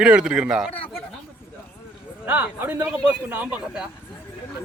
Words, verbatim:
video எடுத்துருக்கேன்டா அப்படி இந்த பக்கம் போஸ்ட் பண்ண ஆம்பா கட்ட